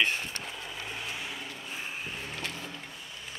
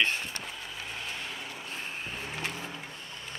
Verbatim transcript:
Peace.